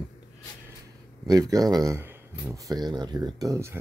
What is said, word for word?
They've got a you know, fan out here. It does have